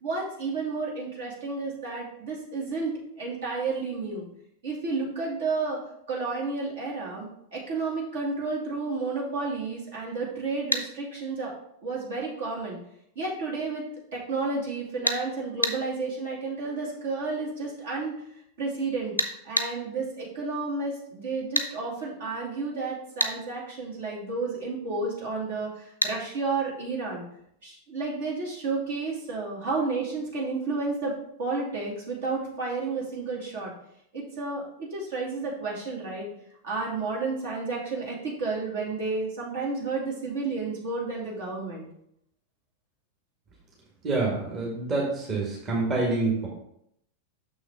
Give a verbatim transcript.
What's even more interesting is that this isn't entirely new. If we look at the colonial era, economic control through monopolies and the trade restrictions are, was very common. Yet today, with technology, finance, and globalization, I can tell the scale is just unprecedented. And this economists they just often argue that transactions like those imposed on the Russia or Iran sh- like they just showcase uh, how nations can influence the politics without firing a single shot. It's a it just raises a question, right? Are modern transaction ethical when they sometimes hurt the civilians more than the government? Yeah, uh, that's a compelling point.